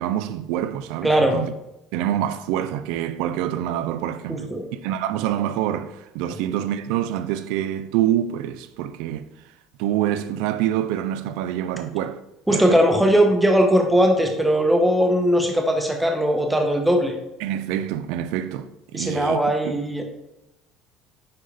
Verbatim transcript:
llevamos un cuerpo, ¿sabes? Entonces, Claro, tenemos más fuerza que cualquier otro nadador, por ejemplo. justo. Y te nadamos a lo mejor doscientos metros antes que tú, pues porque tú eres rápido, pero no es capaz de llevar un cuerpo, por Justo que a lo ejemplo. mejor yo llego al cuerpo antes, pero luego no soy capaz de sacarlo o tardo el doble En efecto, en efecto. y se me ahoga Y, y